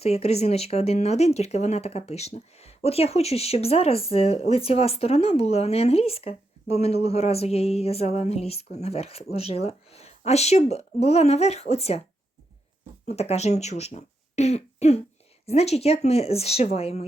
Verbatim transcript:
Це як резиночка один на один, тільки вона така пишна. От я хочу, щоб зараз лицьова сторона була не англійська, бо минулого разу я її в'язала англійську, наверх ложила, а щоб була наверх оця, отака жемчужна. Значить, як ми зшиваємо